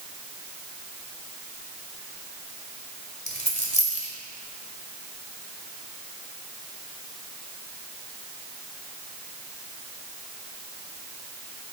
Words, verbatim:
(no speech)